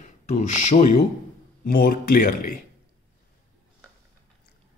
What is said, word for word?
to show you more clearly.